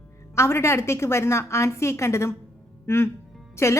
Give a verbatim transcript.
അവരുടെ അടുത്തേക്ക് വരുന്ന ആൻസിയെ കണ്ടതും ഉം ചെല്ല